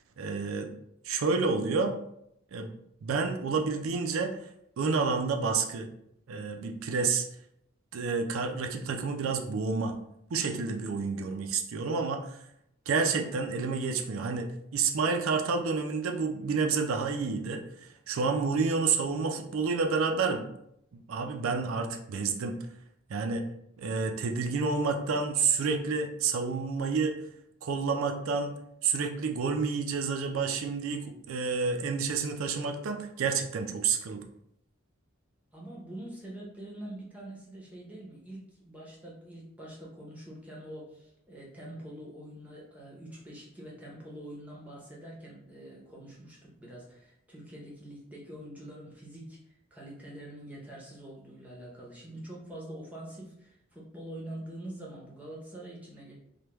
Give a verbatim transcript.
Ee, Şöyle oluyor. Ee, Ben olabildiğince ön alanda baskı, e, bir pres, e, ka- rakip takımı biraz boğma. Bu şekilde bir oyun görmek istiyorum ama gerçekten elime geçmiyor. Hani İsmail Kartal döneminde bu bir nebze daha iyiydi. Şu an Mourinho'nun savunma futboluyla beraber abi ben artık bezdim. Yani e, tedirgin olmaktan, sürekli savunmayı kollamaktan, sürekli gol mü yiyeceğiz acaba şimdi e, endişesini taşımaktan gerçekten çok sıkıldım. Ama bunun sebeplerinden bir tanesi de şey değil mi? İlk başta ilk başta konuşurken o e, tempolu oyunla e, üç beş iki ve tempolu oyundan bahsederken e, konuşmuştuk biraz. Türkiye'deki ligdeki oyuncuların fizik kalitelerinin yetersiz olduğuyla alakalı. Şimdi çok fazla ofansif futbol oynandığınız zaman bu Galatasaray için